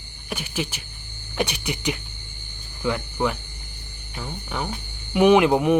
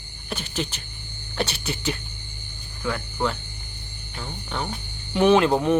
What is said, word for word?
Aduh, aduh, aduh, aduh, aduh. Tuan, tuan. Áo, áo. Mu này bảo mu.